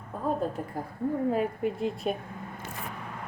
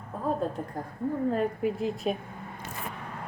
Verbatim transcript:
Погода така хмурна, як видите.